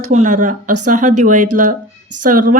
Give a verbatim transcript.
होणारा असा हा दिवाळीतला सर्वात